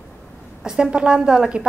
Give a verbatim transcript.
Estem parlant de l'equipatge